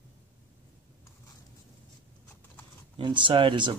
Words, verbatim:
Inside is a